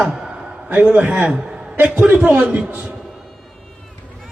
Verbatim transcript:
আমি বলবো হ্যাঁ, এক্ষুনি প্রমাণ দিচ্ছি।